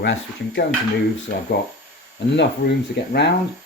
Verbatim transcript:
which I'm going to move so I've got enough room to get round.